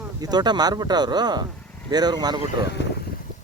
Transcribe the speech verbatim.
ಈ ತೋಟ ಮಾರ್ಬಿಟ್ರ ಅವರು ಬೇರೆಯವ್ರಿಗೆ ಮಾರ್ಬಿಟ್ರು